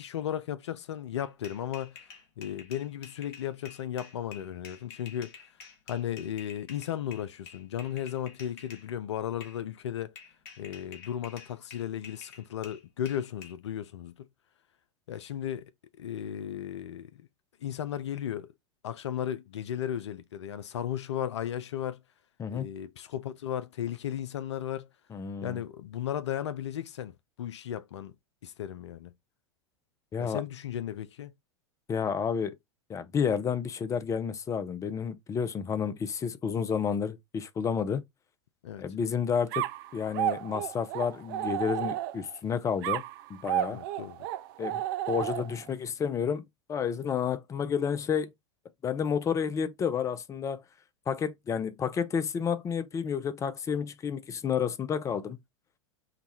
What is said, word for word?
kişi olarak yapacaksan yap derim ama e, benim gibi sürekli yapacaksan yapmamanı öneririm. Çünkü hani e, insanla uğraşıyorsun. Canın her zaman tehlikede, biliyorum. Bu aralarda da ülkede e, durmadan taksiyle ilgili sıkıntıları görüyorsunuzdur, duyuyorsunuzdur. Ya şimdi e, insanlar geliyor. Akşamları, geceleri özellikle de. Yani sarhoşu var, ayyaşı var, Hı hı. e, psikopatı var, tehlikeli insanlar var. Yani Hmm. bunlara dayanabileceksen bu işi yapman isterim yani. Ya Ya senin düşüncen ne peki? ya abi, ya bir yerden bir şeyler gelmesi lazım. Benim biliyorsun hanım işsiz, uzun zamandır iş bulamadı. E, Evet. bizim de artık yani masraflar gelirin üstüne kaldı bayağı. Doğru. E, borca da düşmek istemiyorum. O yüzden aklıma gelen şey, bende motor ehliyeti de var aslında. Paket, yani paket teslimat mı yapayım yoksa taksiye mi çıkayım, ikisinin arasında kaldım.